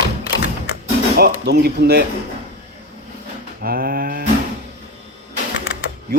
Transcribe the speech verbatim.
아, 너무 깊은데. 아.